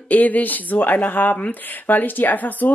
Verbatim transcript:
ewig so eine haben, weil ich die einfach so